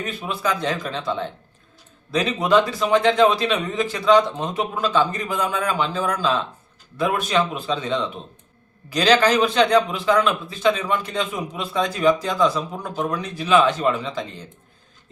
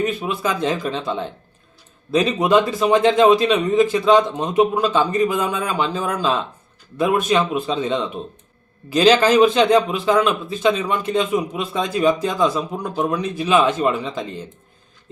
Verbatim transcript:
तेवीस पुरस्कार जाहीर करण्यात आला आहे। दैनिक गोदावरी समाचारच्या वतीने विविध क्षेत्रात महत्त्वपूर्ण कामगिरी बजावणाऱ्या मान्यवरांना दरवर्षी हा पुरस्कार दिला जातो। गेल्या काही वर्षात या पुरस्काराने प्रतिष्ठा निर्माण केली असून पुरस्काराची व्याप्ती आता संपूर्ण परभणी जिल्हा अशी वाढवण्यात आली आहे।